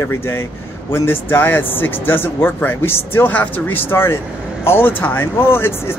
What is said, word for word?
every day when this diode six doesn't work right. We still have to restart it all the time. Well, it's, it's